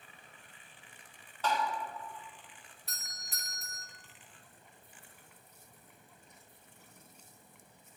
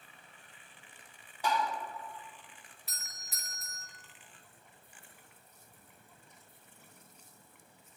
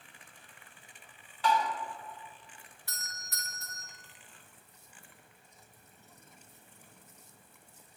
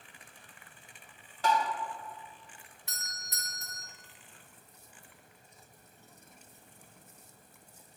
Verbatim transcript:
(no speech)